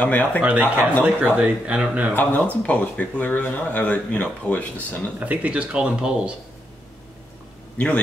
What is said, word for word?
I mean, I think are they I, Catholic known, or are they? I don't know. I've known some Polish people. They're really not. Are they, you know, Polish descendant? I think they just call them Poles. You know, they